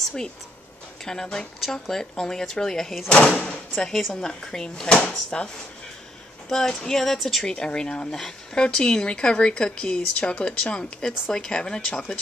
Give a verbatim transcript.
sweet, kind of like chocolate, only it's really a hazel, it's a hazelnut cream type of stuff. But yeah, that's a treat every now and then. Protein recovery cookies, chocolate chunk. It's like having a chocolate